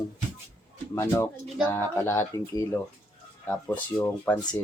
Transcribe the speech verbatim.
manok na kalahating kilo. Tapos yung pansit.